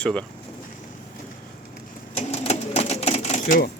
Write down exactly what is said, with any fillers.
Сюда. Все.